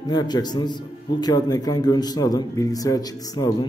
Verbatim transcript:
Ne yapacaksınız? Bu kağıdın ekran görüntüsünü alın, bilgisayar çıktısını alın,